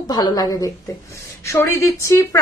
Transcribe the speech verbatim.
ভালো লাগে দেখতে। সরিয়ে দিচ্ছি